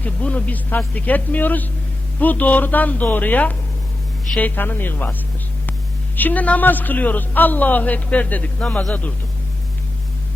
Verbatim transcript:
Bunu biz tasdik etmiyoruz. Bu doğrudan doğruya şeytanın ihvasıdır. Şimdi namaz kılıyoruz. Allahu Ekber dedik. Namaza durduk.